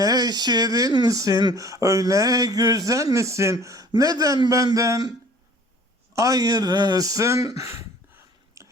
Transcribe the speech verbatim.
Ne şirinsin, öyle güzelsin, neden benden ayrısın?